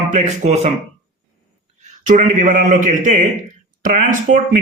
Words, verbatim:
Complex కోసం. చూడండి వివరాల్లోకి వెళ్తే ట్రాన్స్పోర్ట్